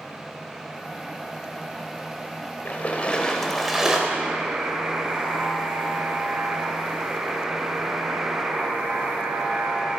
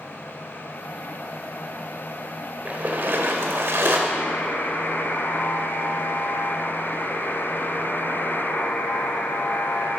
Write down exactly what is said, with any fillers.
(no speech)